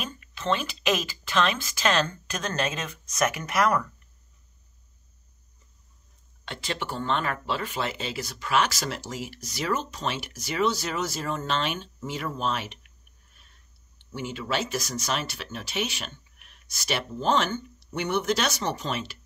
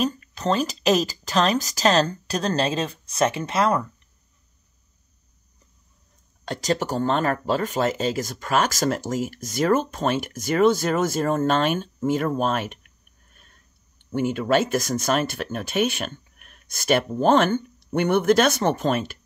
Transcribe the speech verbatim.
zero point eight times ten to the negative second power. A typical monarch butterfly egg is approximately zero point zero zero zero nine meter wide. We need to write this in scientific notation. Step one, we move the decimal point.